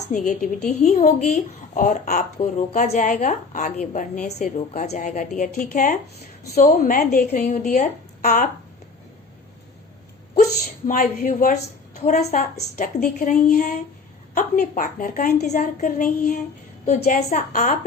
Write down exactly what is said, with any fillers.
Negativity ही होगी और आपको रोका जाएगा, आगे बढ़ने से रोका जाएगा डियर, ठीक है। सो so, मैं देख रही हूँ डियर, आप कुछ माय व्यूवर्स थोड़ा सा स्टक दिख रही हैं, अपने पार्टनर का इंतजार कर रही हैं। तो जैसा आप